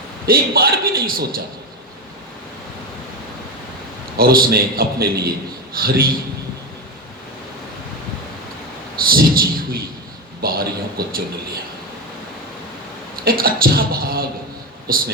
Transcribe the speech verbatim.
एक बार भी नहीं सोचा। और उसने अपने लिए हरी सिंची हुई बारियों को चुन लिया। एक अच्छा भाग उसने